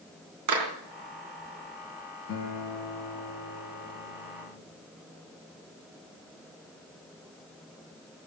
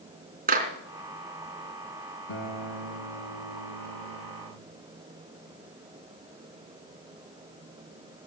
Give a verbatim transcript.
(no speech)